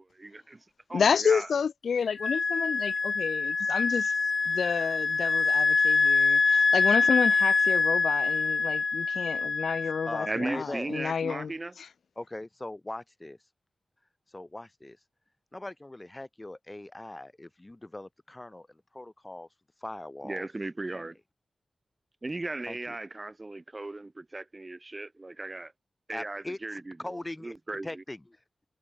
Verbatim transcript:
You guys, oh my That's just god. so scary. Like, what if someone like okay, because I'm just the devil's advocate here. Like, what if someone hacks your robot and like you can't like now your Uh, robot's Have you not, seen and now Ex you're Machina? okay, so watch this. So watch this. Nobody can really hack your A I if you develop the kernel and the protocols for the firewall. Yeah, it's gonna be pretty hard. And you got an Thank A I you. constantly coding, protecting your shit. Like I got App- A I It's security people. coding, This is it's crazy. protecting.